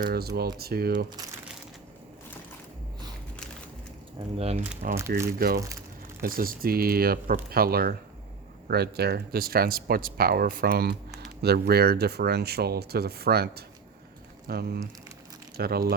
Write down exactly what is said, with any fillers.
there as well too. And then, oh, here you go. This is the uh, propeller right there. This transports power from the rear differential to the front. Um, that allows